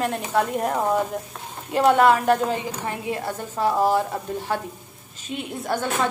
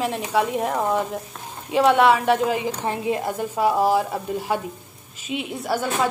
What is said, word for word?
मैंने निकाली है। और ये वाला अंडा जो है ये खाएंगे अज़ल्फ़ा और अब्दुल हादी। She is अज़ल्फ़ा